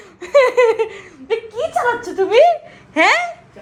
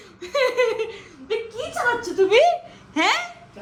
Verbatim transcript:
কি চালাচ্ছ তুমি? হ্যাঁ